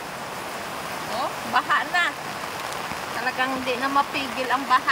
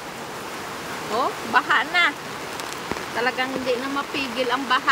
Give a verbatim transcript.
Oh, baha na. Talagang hindi na mapigil ang baha.